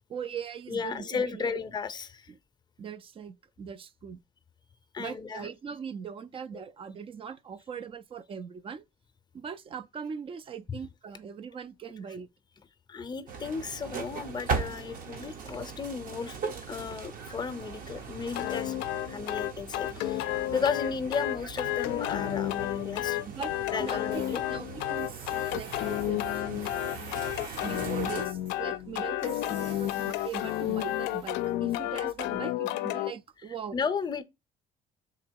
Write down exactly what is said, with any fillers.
Oh, A I is Yeah, going to replace. self-driving cars. That's like that's good. But And uh, right now we don't have that. Uh, that is not affordable for everyone. But upcoming days, I think uh, everyone can buy it. I think so, but uh, it will be costing more uh, for a middle, middle class family, I can say. Because in India, most of them are uh, middle class But uh, background only. now it is like different. Before this, like middle class family is not able to buy one bike. If it has one bike, it would be like wow. Now, mid,